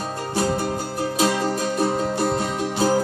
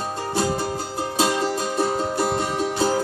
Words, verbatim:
(no speech)